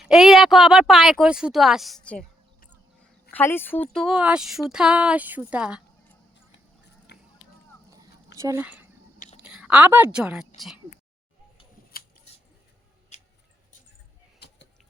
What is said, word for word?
এই দেখো আবার পায়ে করে সুতো আসছে, খালি সুতো আর সুতা আর সুতা। চলো আবার জড়াচ্ছে।